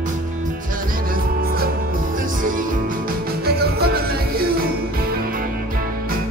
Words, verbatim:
(no speech)